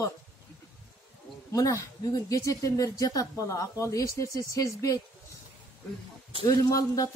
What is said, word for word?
Мына бүгін кечектен бері жатат бала, акыбалы эч нерсе сезбейт. Өлім алдында